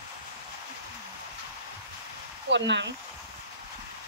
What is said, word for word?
ปวดหนัง